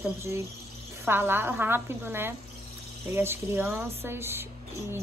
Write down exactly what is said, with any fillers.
Tempo de falar rápido, né? E as crianças e